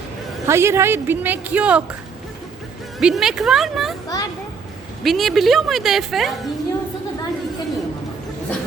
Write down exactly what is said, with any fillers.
Hayır hayır binmek yok. Binmek var mı? Vardı. Binebiliyor muydu Efe? Ya, biniyorsa da ben istemiyorum ama.